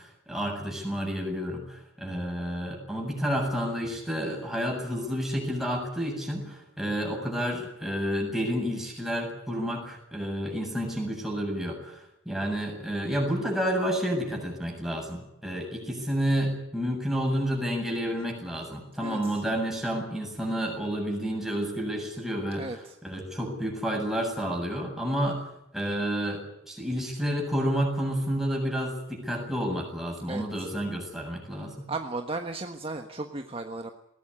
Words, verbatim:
arkadaşımı arayabiliyorum. Ee, ama bir taraftan da işte hayat hızlı bir şekilde aktığı için e, o kadar e, derin ilişkiler kurmak e, insan için güç olabiliyor. Yani e, ya burada galiba şeye dikkat etmek lazım. E, ikisini mümkün olduğunca dengeleyebilmek lazım. Tamam, Evet. modern yaşam insanı olabildiğince özgürleştiriyor ve Evet. e, çok büyük faydalar sağlıyor. Ama e, işte ilişkileri korumak konusunda da biraz dikkatli olmak lazım. Ona da Evet. özen göstermek lazım. Abi modern yaşamın zaten çok büyük faydaları